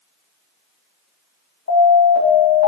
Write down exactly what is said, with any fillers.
(no speech)